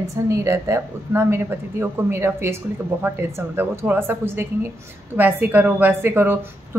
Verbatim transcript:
Tension नहीं रहता है उतना। मेरे पतिदेव को मेरा फेस को लेकर बहुत टेंशन होता है। वो थोड़ा सा कुछ देखेंगे तो वैसे करो वैसे करो,